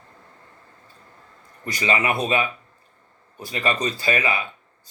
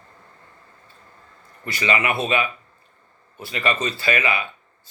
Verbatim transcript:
कुछ लाना होगा। उसने कहा कोई थैला